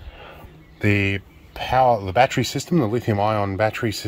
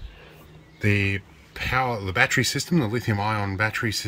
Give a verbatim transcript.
The power, the battery system, the lithium ion battery system